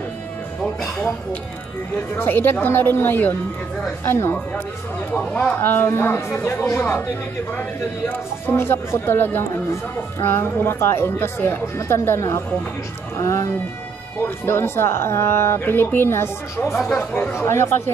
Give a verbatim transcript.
Sa edad ko na rin ngayon, ano, um, sumikap ko talagang ano, uh, kumakain kasi matanda na ako. Um, doon sa uh, Pilipinas, ano kasi